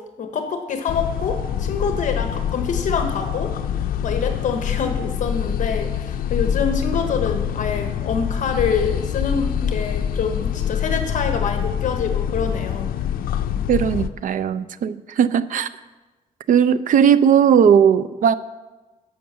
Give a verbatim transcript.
뭐 떡볶이 사 먹고 친구들이랑 가끔 피시방 가고 뭐 이랬던 기억이 있었는데 요즘 친구들은 아예 엄카를 쓰는 게 좀 진짜 세대 차이가 많이 느껴지고 그러네요. 그러니까요. 저, 그, 그리고 막